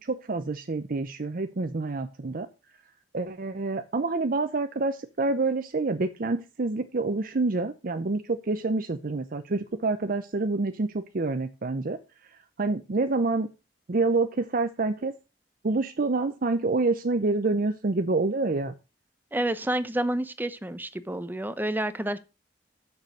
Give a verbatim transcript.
çok fazla şey değişiyor hepimizin hayatında. Eee, ama, hani, bazı arkadaşlıklar, böyle, şey ya, beklentisizlikle oluşunca, yani, bunu çok yaşamışızdır mesela. Çocukluk arkadaşları bunun için çok iyi örnek bence. Hani, ne zaman diyaloğu kesersen kes, buluştuğun an sanki o yaşına geri dönüyorsun gibi oluyor ya. Evet, sanki zaman hiç geçmemiş gibi oluyor. Öyle arkadaş